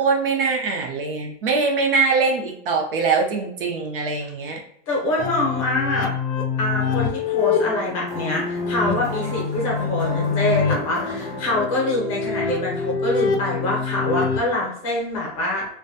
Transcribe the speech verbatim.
อ้วนไม่น่าอ่านเลยไม่ไม่น่าเล่นอีกต่อไปแล้วจริงๆอะไรอย่างเงี้ยแต่อ้วนมองว่าอ่าคนที่โพสอะไรแบบเนี้ยเขาว่ามีสิทธิ์ที่จะโพสต์เจ้แต่ว่าเขาก็ลืมในขณะเดียวกันเขาก็ลืมไปว่าเขาว่าก็ล้ำเส้นแบบว่า